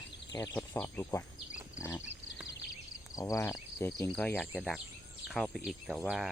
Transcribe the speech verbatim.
แค่ทดสอบดูก่อนนะเพราะว่าเจจริงก็อยากจะดักเข้าไปอีกแต่ว่า